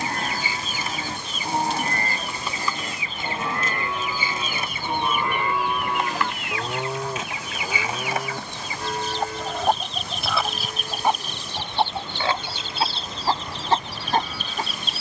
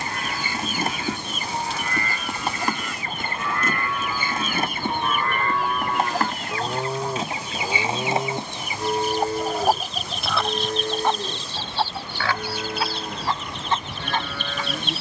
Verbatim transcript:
(no speech)